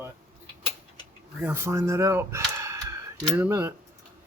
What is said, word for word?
But we're gonna find that out here in a minute.